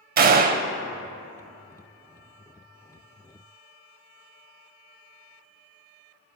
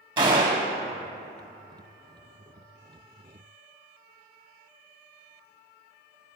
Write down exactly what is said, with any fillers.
(no speech)